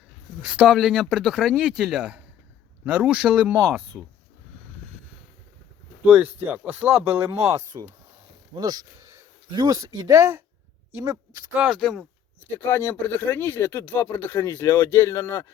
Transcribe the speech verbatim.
ставленням предохранителя нарушили масу. Тобто як? Ослабили масу. Воно ж плюс іде, і ми з кожним втиканням предохранителя, тут два предохранителя, отдельно на